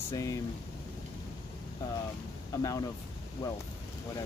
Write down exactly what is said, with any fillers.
same um, amount of wealth.